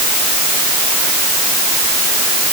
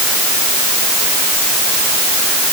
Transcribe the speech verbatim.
(no speech)